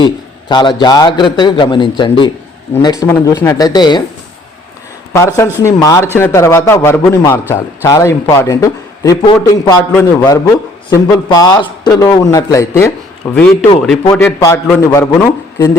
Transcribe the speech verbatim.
చాలా జాగ్రత్తగా గమనించండి. నెక్స్ట్ మనం చూసినట్లయితే పర్సన్స్ని మార్చిన తర్వాత వర్బుని మార్చాలి, చాలా ఇంపార్టెంట్. రిపోర్టింగ్ పార్ట్లోని వర్బు సింపుల్ పాస్ట్లో ఉన్నట్లయితే వీ టూ రిపోర్టెడ్ పార్ట్లోని వర్బును క్రింది